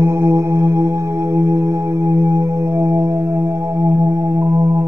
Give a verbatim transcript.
Oh